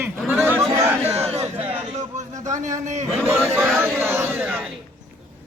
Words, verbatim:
భోజన ధాన్యాన్ని